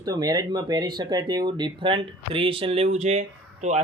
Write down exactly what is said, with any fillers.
તો મેરેજમાં પહેરી શકાય તેવું ડિફરન્ટ ક્રિએશન લેવું છે. તો આ